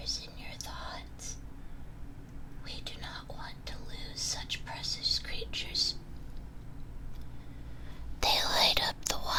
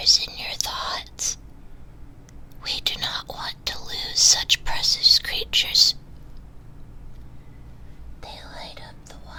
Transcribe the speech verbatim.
in your thoughts. We do not want to lose such precious creatures. They light up the